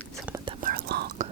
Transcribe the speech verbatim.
Some of them are long.